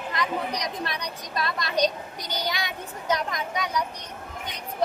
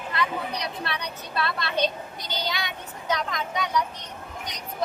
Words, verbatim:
फार मोठी अभिमानाची बाब आहे. तिने याआधी सुद्धा भारताला ती